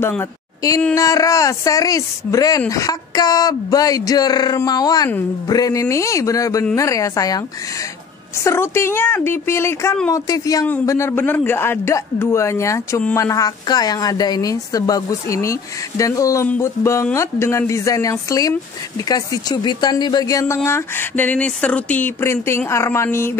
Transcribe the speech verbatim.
banget. Inara series brand Hakka by Dermawan. Brand ini bener-bener ya sayang, serutinya dipilihkan motif yang bener-bener gak ada duanya, cuman Hakka yang ada ini sebagus ini, dan lembut banget dengan desain yang slim, dikasih cubitan di bagian tengah, dan ini seruti printing Armani